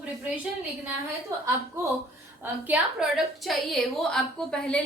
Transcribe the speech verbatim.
preparation लिखना है तो आपको क्या प्रोडक्ट चाहिए वो आपको पहले